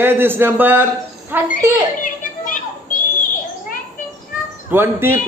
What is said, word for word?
This number thirty. twenty.